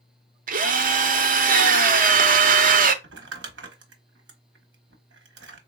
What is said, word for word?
(no speech)